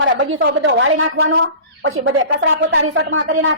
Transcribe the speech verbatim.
મારે બગીચો બધો વાળી નાખવાનો, પછી બધે કચરા પોતાની શર્ટમાં કરી નાખ.